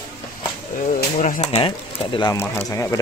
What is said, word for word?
uh, murah sangat, tak adalah mahal sangat.